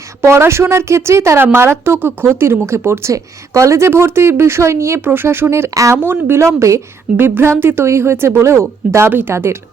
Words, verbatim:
পড়াশোনার ক্ষেত্রে তারা মারাত্মক ক্ষতির মুখে পড়ছে। কলেজে ভর্তির বিষয় নিয়ে প্রশাসনের এমন বিলম্বে বিভ্রান্তি তৈরি হয়েছে বলেও দাবি তাদের।